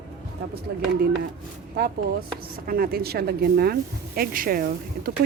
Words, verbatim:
Tapos lagyan din na. Tapos saka natin siya lagyan ng eggshell. Ito po